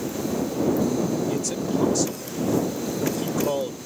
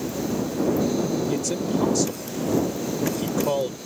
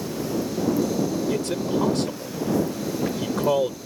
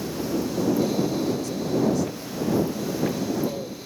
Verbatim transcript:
It's impossible. He called